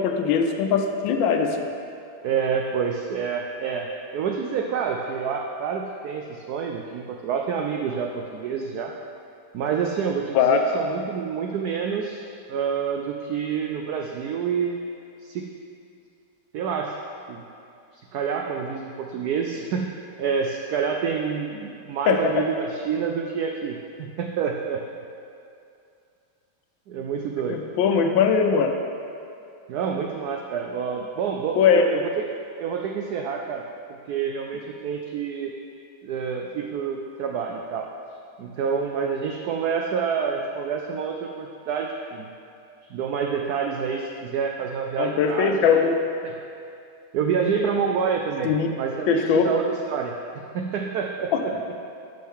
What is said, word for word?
portugueses com facilidade, assim. É, pois, é, é. Eu vou te dizer, claro, que lá, claro que tem exceções aqui em Portugal, tenho amigos já portugueses já, mas assim, eu vou te dizer claro. que são muito, muito menos uh, do que no Brasil e se, sei lá, se, se calhar, como diz em português, é, se calhar tem mais amigos na China do que aqui. É muito doido. Pô, muito maneiro, mano. Não, muito massa, cara. Bom, bom Pô, é. eu, vou ter, eu vou ter que encerrar, cara, porque realmente eu tenho que uh, ir pro trabalho e tal. Então, mas a gente conversa, a gente conversa uma outra oportunidade. Te dou mais detalhes aí se quiser fazer uma viagem. Ah, perfeito, cara. Eu viajei pra Mongólia também, Sim, mas é outra história.